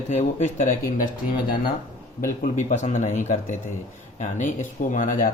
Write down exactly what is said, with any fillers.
थे वो इस तरह की इंडस्ट्री में जाना बिल्कुल भी पसंद नहीं करते थे, यानी इसको माना जाता